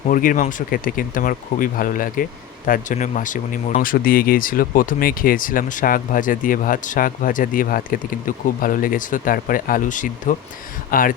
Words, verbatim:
মুরগির মাংস খেতে কিন্তু আমার খুবই ভালো লাগে, তার জন্য মাসিমণি মাংস দিয়ে গিয়েছিল। প্রথমে খেয়েছিলাম শাক ভাজা দিয়ে ভাত, শাক ভাজা দিয়ে ভাত খেতে কিন্তু খুব ভালো লেগেছিলো। তারপরে আলু সিদ্ধ আর